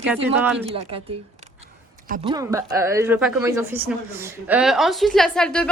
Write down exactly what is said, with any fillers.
Cathédrale. C'est moi qui dis la caté. Ah bon? Bah, euh, je vois pas comment ils ont fait sinon. Euh, ensuite, la salle de bain.